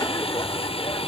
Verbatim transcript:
(no speech)